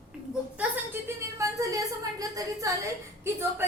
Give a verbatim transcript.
गुप्त संचिती निर्माण झाली असं म्हटलं तरी चालेल की जो